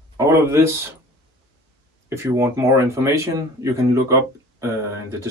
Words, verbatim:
All of this, if you want more information, you can look up uh, in the